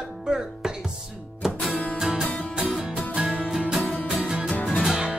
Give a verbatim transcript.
birthday suit.